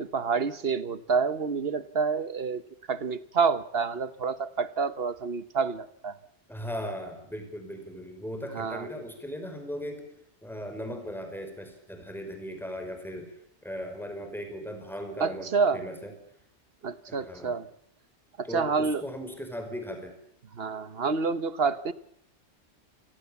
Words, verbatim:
पहाड़ी सेब होता है वो मुझे लगता है अ, कि खटमिठा होता है, मतलब थोड़ा सा खट्टा थोड़ा सा मीठा भी लगता है। हाँ बिल्कुल बिल्कुल बिल्कुल, वो होता है खट्टा मीठा। हाँ। उसके लिए ना हम लोग एक अ, नमक बनाते हैं स्पेशल हरे धनिए का, या फिर अ, हमारे वहाँ पे एक होता है भांग का नमक अच्छा फेमस है। अच्छा हाँ, अच्छा। तो अच्छा हम उसको हम उसके साथ भी खाते हैं। हाँ हम लोग जो खाते हैं